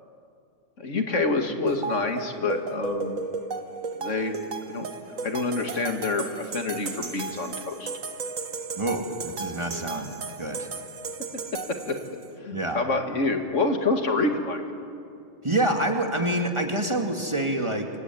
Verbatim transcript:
U K was was nice, but um, they I don't I don't understand their affinity for beans on toast. Oh, that does not sound good. Yeah. How about you? What was Costa Rica like? Yeah, I would. I mean, I guess I will say like